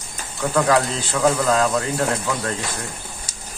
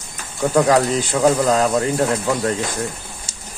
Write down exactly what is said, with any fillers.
গতকাল সকালবেলা আবার ইন্টারনেট বন্ধ হয়ে গেছে।